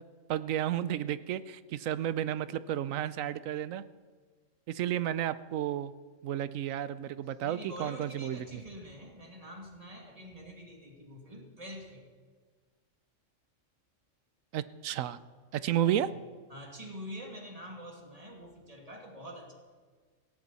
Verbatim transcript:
पक गया हूँ देख देख के कि सब में बिना मतलब का रोमांस ऐड कर देना। इसीलिए मैंने आपको बोला कि यार मेरे को बताओ नहीं नहीं, कि कौन कौन सी अच्छी मूवी अच्छी देखनी। फिल्म है, मैंने नाम सुना है, अटेंड मैंने भी नहीं देखी वो फिल्म, ट्वेल्थ फेल। अच्छा, अच्छी मूवी है। हाँ अच्छी मूवी है, मैंने नाम बहुत सुना है वो पिक्चर का कि बहुत अच्छा है।